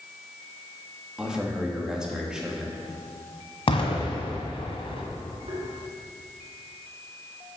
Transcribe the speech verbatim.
Offer her your raspberry sherbet.